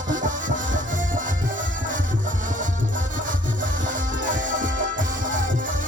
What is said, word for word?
(no speech)